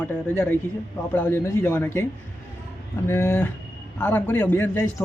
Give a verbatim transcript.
માટે રજા રાખી છે, તો આપણે આજે નથી જવાના ક્યાંય અને આરામ કરીએ. બેન જઈશ